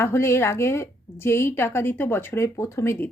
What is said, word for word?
তাহলে এর আগে যেই টাকা দিত বছরের প্রথমে দিত,